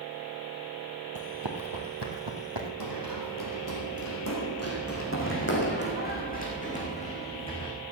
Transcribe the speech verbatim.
(no speech)